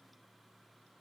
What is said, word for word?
(no speech)